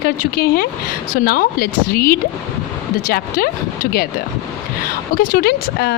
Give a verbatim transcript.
कर चुके हैं. So now let's read the chapter together. Okay students,